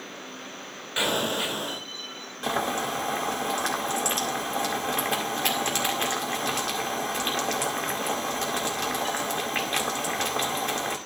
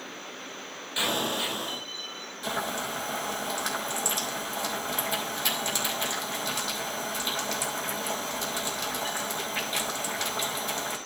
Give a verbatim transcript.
(no speech)